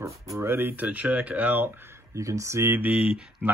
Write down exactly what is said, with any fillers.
ready to check out. You can see the